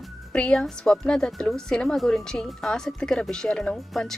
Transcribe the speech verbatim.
ప్రియా, స్వప్న దత్తులు cinema గురించి ఆసక్తికర విషయాలను పంచుకున్నారు.